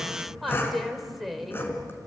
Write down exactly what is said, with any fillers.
I dare say.